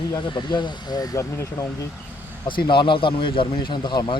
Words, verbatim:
ਜਾ ਕੇ ਵਧੀਆ ਜਰਮੀਨੇਸ਼ਨ ਆਉਂਗੀ। ਅਸੀਂ ਨਾਲ ਨਾਲ ਤੁਹਾਨੂੰ ਇਹ ਜਰਮੀਨੇਸ਼ਨ ਦਿਖਾਵਾਂਗੇ।